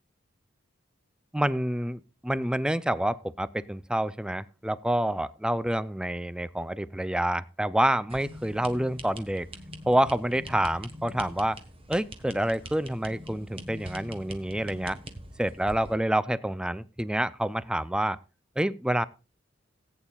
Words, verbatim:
มัน มัน มันเนื่องจากว่าผมอะเป็นซึมเศร้า ใช่ไหม แล้วก็เล่าเรื่องใน ในของอดีตภรรยา แต่ว่าไม่เคยเล่าเรื่องตอนเด็ก เพราะว่าเขาไม่ได้ถาม เขาถามว่า "เฮ้ย เกิดอะไรขึ้น ทำไมคุณถึงเป็นอย่างงั้น อย่างงู้นอย่างงี้" อะไรเงี้ย เสร็จแล้วเราก็เลยเล่าแค่ตรงนั้น ทีเนี้ยเขามาถามว่า "เฮ้ย เวลา"